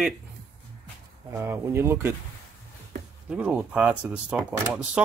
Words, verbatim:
Uh, when you look at look at all the parts of the stock line, like the stock